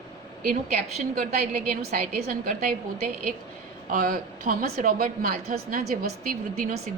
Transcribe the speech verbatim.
એનું કેપ્શન કરતાં એટલે કે એનું સાઇટેશન કરતાં એ પોતે એક થોમસ રોબર્ટ માલ્થસના જે વસ્તી વૃદ્ધિનો સિદ્ધાંત